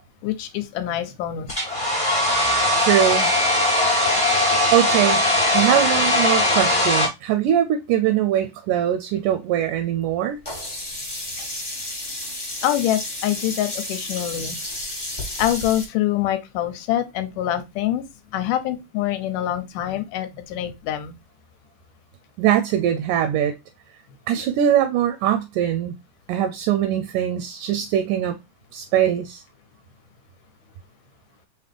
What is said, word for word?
which is a nice bonus. True. Okay, I have one more question. Have you ever given away clothes you don't wear anymore? Oh, yes, I do that occasionally. I'll go through my closet and pull out things I haven't worn in a long time and donate them. That's a good habit. I should do that more often. I have so many things just taking up space.